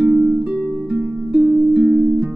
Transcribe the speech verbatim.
(no speech)